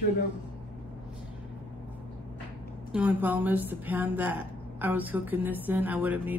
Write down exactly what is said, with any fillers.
Sugar. The only problem is the pan that I was cooking this in, I would have needed